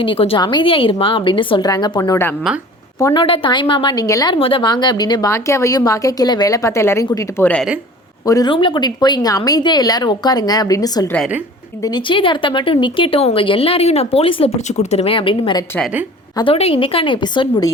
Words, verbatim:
நீ கொஞ்சம் அமைதியாக இருமா அப்படின்னு சொல்கிறாங்க பொண்ணோட அம்மா. பொண்ணோட தாய் மாமா நீங்கள் எல்லோரும் முத வாங்க அப்படின்னு பாக்கியாவையும் பாக்கியா கீழே வேலை பார்த்த எல்லாரையும் கூட்டிகிட்டு போகிறாரு. ஒரு ரூமில் கூட்டிகிட்டு போய் இங்கே அமைதியாக எல்லோரும் உட்காருங்க அப்படின்னு சொல்கிறாரு. இந்த நிச்சயதார்த்தம் மட்டும் நிற்கட்டும், உங்கள் எல்லாரையும் நான் போலீஸில் பிடிச்சி கொடுத்துருவேன் அப்படின்னு மிரட்டுறாரு. அதோட இன்னைக்கான எபிசோட் முடியுது.